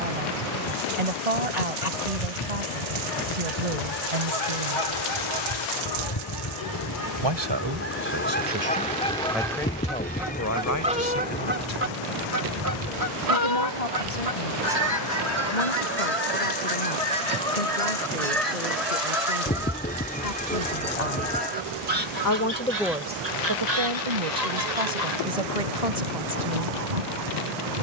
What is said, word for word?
And afar out I see those houses, pure blue and mysterious. Why so? Said Sir Tristram. I pray you tell me, for I ride to seek advice. They would not help you, certainly. Once or twice, but after that, since last day closed the untransacted, half-blinking eyes. I want a divorce, but the form in which it is possible is of great consequence to me.